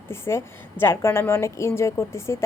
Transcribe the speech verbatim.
লাগতেছে, যার কারণে আমি অনেক এনজয় করতেছি।